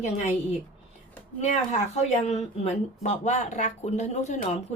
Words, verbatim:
ยังไงอีกเนี่ยค่ะเขายังเหมือนบอกว่ารักคุณทนุถนอมคุณ